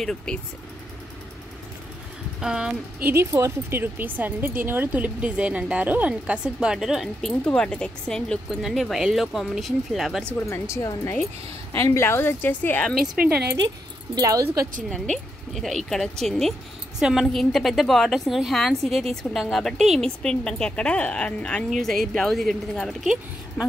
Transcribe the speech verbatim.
Rupees. ఇది four fifty rupees అండి. దీని కూడా తులిప్ డిజైన్ అంటారు. And కసక్ border and pink border excellent look ఉందండి. ఎల్లో కాంబినేషన్ ఫ్లవర్స్ కూడా మంచిగా ఉన్నాయి. అండ్ బ్లౌజ్ వచ్చేసి మిస్ ప్రింట్ అనేది బ్లౌజ్కి వచ్చిందండి, ఇక్కడ వచ్చింది. సో మనకి ఇంత పెద్ద బార్డర్స్ హ్యాండ్స్ ఇదే తీసుకుంటాం కాబట్టి ఈ మిస్ ప్రింట్ మనకి అక్కడ అన్యూజ్ అయ్యి బ్లౌజ్ ఇది ఉంటుంది కాబట్టి